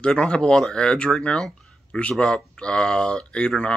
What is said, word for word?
They don't have a lot of ads right now. There's about uh, eight or nine